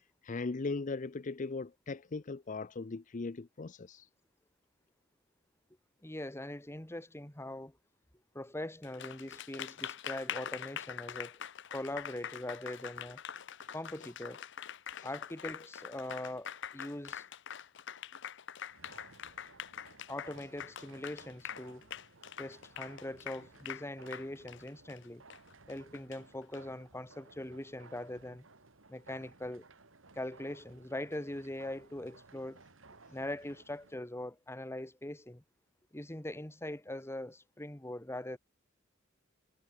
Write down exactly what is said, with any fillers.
handling the repetitive or technical parts of the creative process. Yes, and it's interesting how professionals in these fields describe automation as a collaborator rather than a competitor. Architects uh, use automated simulations to test hundreds of design variations instantly, helping them focus on conceptual vision rather than mechanical calculations. Writers use A I to explore narrative structures or analyze pacing, using the insight as a springboard rather